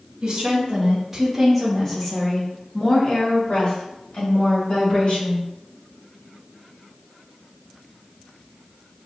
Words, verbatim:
You strengthen it, two things are necessary: more air or breath, and more vibration.